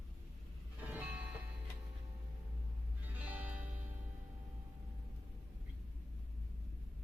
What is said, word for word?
(no speech)